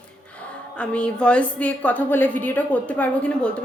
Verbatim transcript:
আমি ভয়েস দিয়ে কথা বলে ভিডিওটা করতে পারবো কিনা বলতে